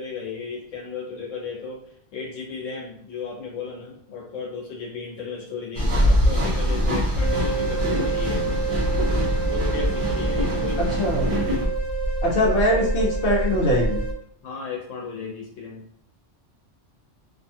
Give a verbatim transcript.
Eight के अंदर तो देखा जाए तो एट जी बी रैम जो आपने बोला ना, और दो सौ जी बी इंटरनल स्टोरेज है। अच्छा अच्छा, रैम इसकी एक्सपेंडेड हो जाएगी? हाँ, एक्सपांड हो जाएगी इसकी रैम।